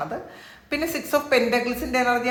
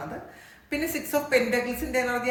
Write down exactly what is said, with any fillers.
അത് പിന്നെ six of പെന്റക്കിൾസിന്റെ energy